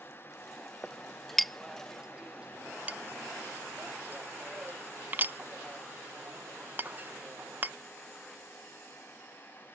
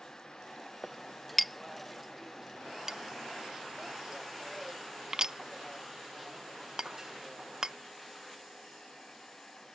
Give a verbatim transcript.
(no speech)